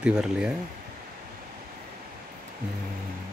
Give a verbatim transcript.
வரலையா?